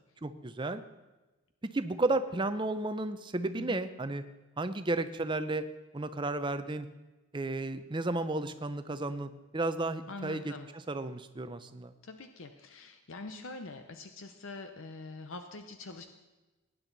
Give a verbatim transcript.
Çok güzel. Peki bu kadar planlı olmanın sebebi ne? Hani, hangi gerekçelerle buna karar verdin? Eee, ne zaman bu alışkanlığı kazandın? Biraz daha hikâyeyi Anladım. geçmişe saralım istiyorum aslında. Tabii ki. Yani, şöyle, açıkçası, eee, hafta içi çalış